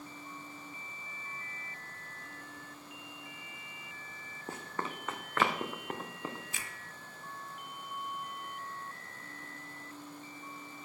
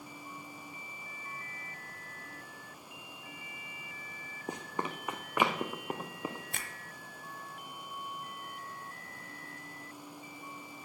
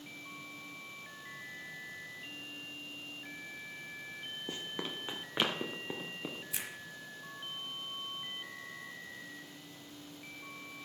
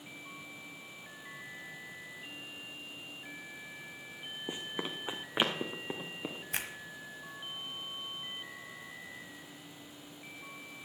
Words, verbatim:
(no speech)